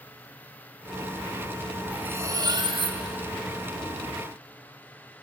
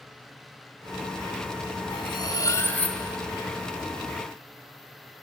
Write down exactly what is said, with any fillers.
(no speech)